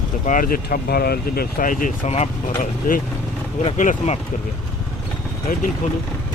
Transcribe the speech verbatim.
व्यापार जो ठप भ रहा है, व्यवसाय जो समाप्त भ रहा है, ओकरा कैसे समाप्त करबे? कई दिन खोलू।